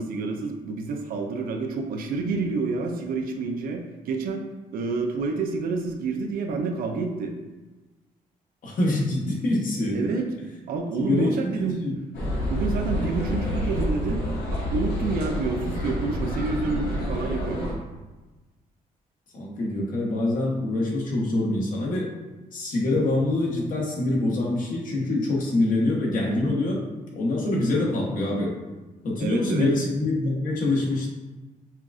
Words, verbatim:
sigarasız. Bu bize saldırır aga, çok aşırı geriliyor ya sigara içmeyince. Geçen e, tuvalete sigarasız girdi diye benimle kavga etti. Abi ciddi misin? Evet. Abi konu ne olacak dedim. Bugün zaten bir buçuk çocuk yapalım dedi. Unuttum yani diyor. Sus diyor, konuşma, seni yüzünü falan yapıyor. Kanka Gökay bazen uğraşması çok zor bir insana ve sigara bağımlılığı cidden sinir bozan bir şey. Çünkü çok sinirleniyor ve gergin oluyor. Ondan sonra bize de patlıyor abi. Hatırlıyor musun? Evet, evet. Bakmaya çalışmıştım.